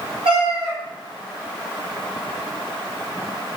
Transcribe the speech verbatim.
(no speech)